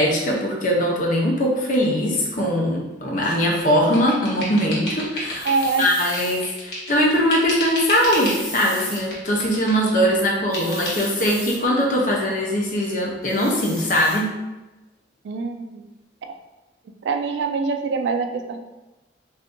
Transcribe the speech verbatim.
Ética, porque eu não tô nem um pouco feliz com a minha forma no momento, É, mas também por uma questão de saúde, sabe? Assim, eu tô sentindo umas dores na coluna que eu sei que quando eu tô fazendo exercício eu, eu não sinto, sabe? hum, pra mim realmente já seria mais a questão.